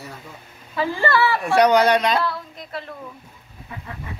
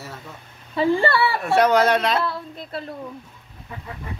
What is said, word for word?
Hala, sa wala na? Kaon kay Kalu.